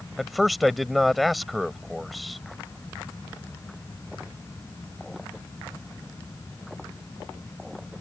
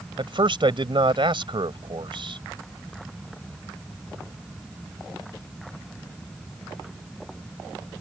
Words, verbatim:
At first I did not ask her, of course.